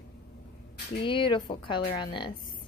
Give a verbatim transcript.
Beautiful color on this.